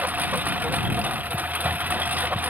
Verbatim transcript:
(no speech)